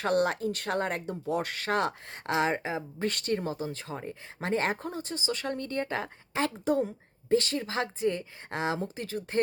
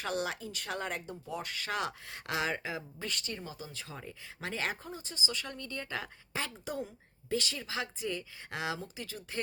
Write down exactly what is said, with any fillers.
ইনশাল্লাহ ইনশাল্লাহর একদম বর্ষা আর বৃষ্টির মতন ঝরে। মানে এখন হচ্ছে সোশ্যাল মিডিয়াটা একদম বেশিরভাগ যে মুক্তিযুদ্ধের